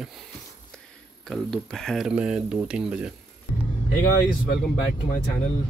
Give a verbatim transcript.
कल दोपहर में दो तीन बजे। Hey guys, welcome back to my channel.